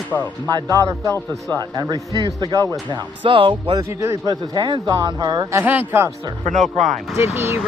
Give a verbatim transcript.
My daughter felt as such and refused to go with him. So what does he do? He puts his hands on her and handcuffs her for no crime. Did he